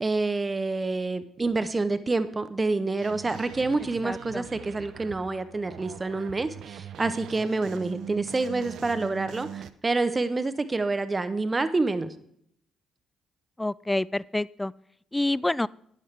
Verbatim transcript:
eh, inversión de tiempo, de dinero, o sea, requiere muchísimas cosas, Exacto. sé que es algo que no voy a tener listo en un mes, así que me, bueno, me dije, tienes seis meses para lograrlo, pero en seis meses te quiero ver allá, ni más ni menos. Ok, perfecto. Y bueno,